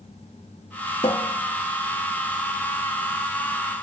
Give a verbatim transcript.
(no speech)